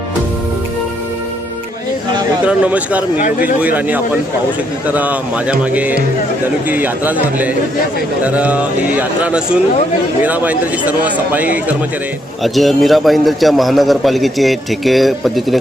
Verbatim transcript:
मित्रांनो नमस्कार, मी योगेश भोईर आणि आपण पाहू शकतो तर माझ्या मागे जणू की यात्राच भरली आहे. तर ही यात्रा नसून मीरा भाईंदरची सर्व सफाई कर्मचारी आहेत. आज मीरा भाईंदरच्या महानगरपालिकेचे ठेके पद्धतीने